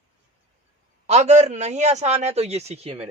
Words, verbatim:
अगर नहीं आसान है तो ये सीखिए मेरे